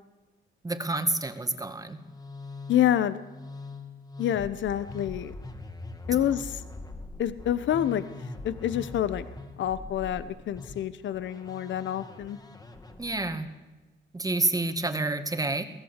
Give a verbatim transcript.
The constant was gone. Yeah. Yeah, exactly. It was it it felt like it it just felt, like, awful that we couldn't see each other anymore that often. Yeah. Do you see each other today?